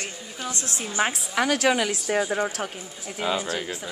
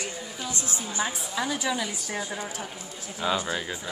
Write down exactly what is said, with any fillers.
You can also see Max and a journalist there that are talking. I think. Ah, very good.